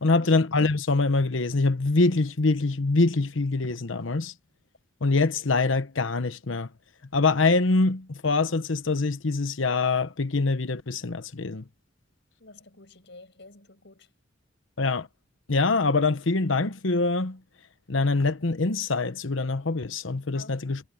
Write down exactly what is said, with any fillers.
und habe die dann alle im Sommer immer gelesen. Ich habe wirklich, wirklich, wirklich viel gelesen damals und jetzt leider gar nicht mehr. Aber ein Vorsatz ist, dass ich dieses Jahr beginne, wieder ein bisschen mehr zu lesen. Das ist eine gute Idee. Lesen tut gut. Ja, ja, aber dann vielen Dank für deine netten Insights über deine Hobbys und für das nette Gespräch.